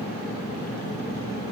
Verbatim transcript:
(no speech)